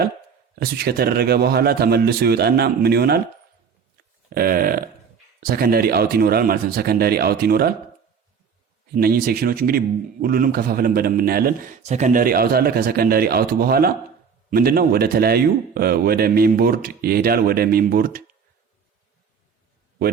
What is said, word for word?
ስዊች ከተደረገ በኋላ ተመልሶ ይወጣና ምን ይሆናል? ሰከንዳሪ አውት ይኖራል ማለት ነው። ሰከንዳሪ አውት ይኖራል። እነኚህ ሴክሽኖች እንግዲህ ሁሉንም ከፋፍለን በደንብ እናያለን። ሰከንዳሪ አውት አለ። ከሰከንዳሪ አውት በኋላ ምንድነው ወደ ተለያዩ ወደ ሜን ቦርድ ይሄዳል። ወደ ሜን ቦርድ